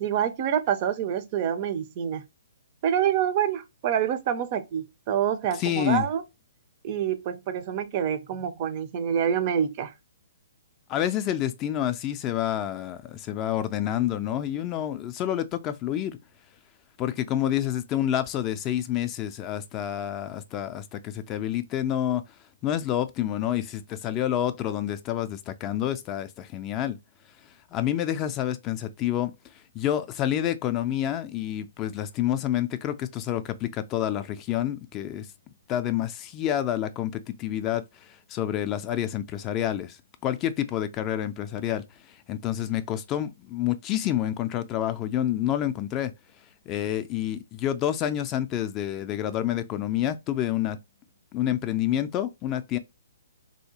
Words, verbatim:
Digo, ay, ¿qué hubiera pasado si hubiera estudiado medicina? Pero digo, bueno, por algo estamos aquí, todo se ha Sí, acomodado y pues por eso me quedé como con ingeniería biomédica. a veces el destino así se va, se va ordenando, ¿no? Y uno solo le toca fluir. Porque como dices, este un lapso de seis meses hasta, hasta, hasta que se te habilite no, no es lo óptimo, ¿no? Y si te salió lo otro donde estabas destacando, está, está genial. A mí me deja, sabes, pensativo. Yo salí de economía y pues lastimosamente creo que esto es algo que aplica a toda la región, que está demasiada la competitividad sobre las áreas empresariales, cualquier tipo de carrera empresarial. Entonces me costó muchísimo encontrar trabajo, yo no lo encontré. Eh, y yo dos años antes de, de graduarme de economía tuve una, un emprendimiento, una tienda